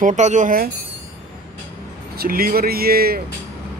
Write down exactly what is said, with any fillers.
छोटा जो है लीवर ये